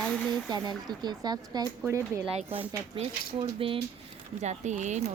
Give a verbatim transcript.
চাইলে চ্যানেলটিকে সাবস্ক্রাইব করে বেল আইকনটা প্রেস করবেন যাতে